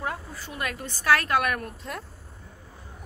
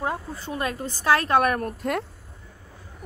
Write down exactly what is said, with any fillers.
পুরো খুব সুন্দর একদম স্কাই কালারের মধ্যে।